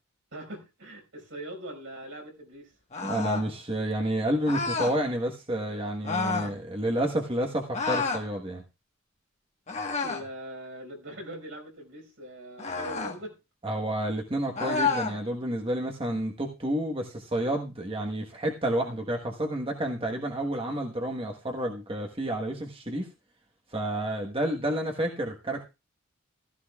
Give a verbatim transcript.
الصياد ولا لعبة إبليس؟ انا آه مش يعني قلبي مش آه مطوعني، بس يعني آه للاسف للاسف هختار آه الصياد يعني. آه ل- للدرجة دي لعبة إبليس آه، أقوى من آه كده؟ هو الاتنين اقوياء جدا يعني، آه دول بالنسبه لي مثلا توب تو، بس الصياد يعني في حته لوحده كده، خاصه إن ده كان تقريبا اول عمل درامي اتفرج فيه على يوسف الشريف. فده ده اللي انا فاكر كاركتر